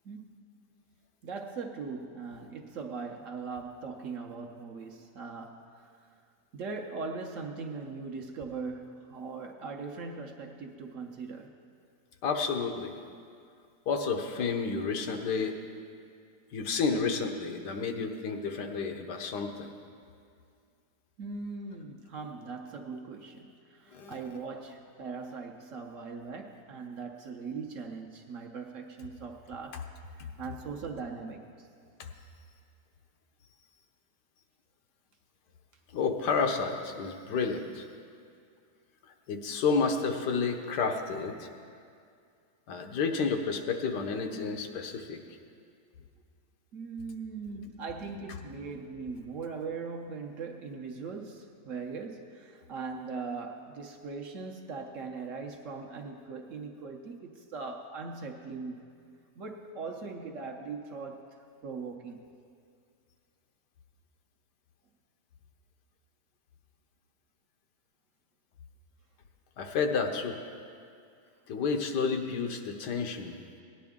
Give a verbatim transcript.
That's the truth, and it's a why I love talking about movies. Uh, there's always something new discover or a different perspective to consider. Absolutely. What's a film you recently you've seen recently that made you think differently about something? Hmm, hum, that's a good question. I watched Parasites a while back, and that's really challenged my perfections of class and social dynamics. Oh, Parasite is brilliant. It's so masterfully crafted. Uh, did it change your perspective on anything specific? Hmm, I think it made me more aware of inter- individuals' barriers and the disparitions that can arise from unequal- inequality. It's uh, unsettling, but also incredibly thought-provoking. I felt that too. The way it slowly builds the tension.